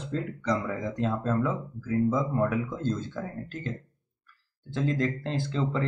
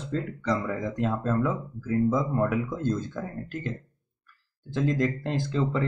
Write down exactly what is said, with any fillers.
Speed कम रहेगा। तो यहाँ पे हम लोग ग्रीनबर्ग मॉडल को यूज करेंगे, ठीक है। तो चलिए देखते हैं इसके ऊपर